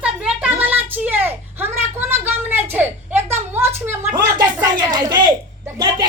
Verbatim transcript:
त बेटा वाला छिए हमरा कोनो गम नै छै एकदम मोछ में मटका दे दे